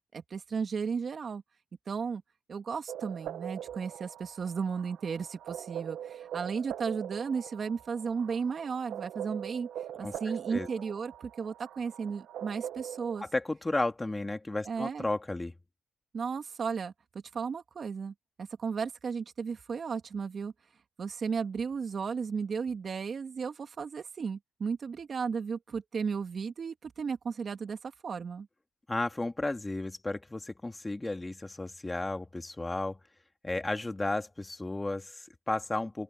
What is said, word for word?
É para estrangeiro em geral. Então, eu gosto também, né, de conhecer as pessoas do mundo inteiro, se possível. Além de eu estar ajudando, isso vai me fazer um bem maior, vai fazer um bem, Com assim, certeza. interior, porque eu vou estar conhecendo mais pessoas. Até cultural também, né, que vai ser uma É. troca ali. Nossa, olha, vou te falar uma coisa, essa conversa que a gente teve foi ótima, viu. Você me abriu os olhos, me deu ideias e eu vou fazer sim. Muito obrigada, viu, por ter me ouvido e por ter me aconselhado dessa forma. Ah, foi um prazer. Eu espero que você consiga ali se associar ao pessoal, eh, ajudar as pessoas, passar um pouco